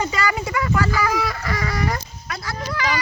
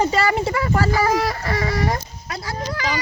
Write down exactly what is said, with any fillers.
Dami, di ba? Kuan mo. Ano, ano ba?